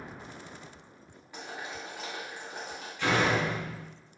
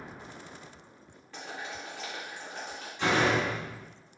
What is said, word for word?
(no speech)